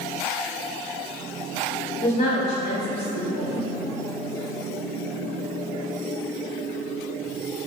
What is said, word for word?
There's not a chance of sleeping.